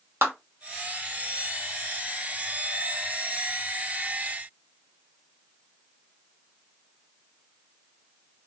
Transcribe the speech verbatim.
(no speech)